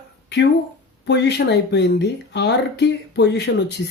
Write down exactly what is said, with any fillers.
queue position అయిపోయింది, ఆర్కి position వచ్చేసి